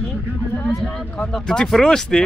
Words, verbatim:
Tutti frusti?